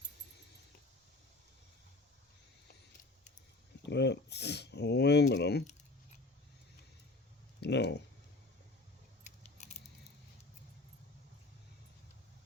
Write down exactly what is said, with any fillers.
That's aluminum. No.